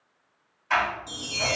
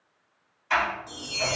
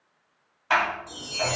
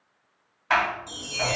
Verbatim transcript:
(no speech)